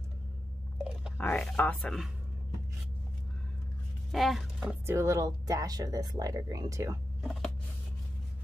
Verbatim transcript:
All right, awesome. Yeah, let's do a little dash of this lighter green too.